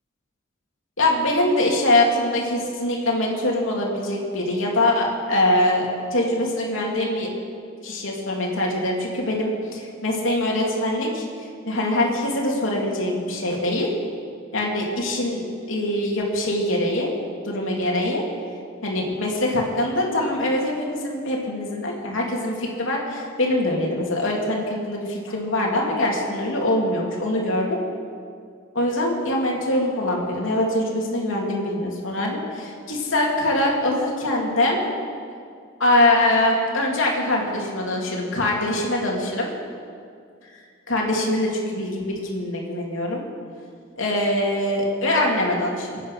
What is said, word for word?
Ya benim de iş hayatında kesinlikle mentorum olabilecek biri ya da e, tecrübesine güvendiğim bir kişiye sormayı tercih ederim. Çünkü benim mesleğim öğretmenlik. Hani herkese de sorabileceğim bir şey değil. Yani işin e, yap şeyi gereği, durumu gereği. Hani meslek hakkında tamam evet hepimizin hepimizin derken herkesin bir fikri var. Benim de öyleydi mesela öğretmenlik hakkında bir fikrim vardı ama gerçekten öyle olmuyormuş. Onu gördüm. O yüzden ya mentörlük olan birine ya da tecrübesine güvendiğim birine sorardım. Kişisel karar alırken de eee, önce erkek arkadaşıma danışırım, kardeşime danışırım. Kardeşimin de çünkü bilgi birikimine güveniyorum. Eee, ve anneme danışırım.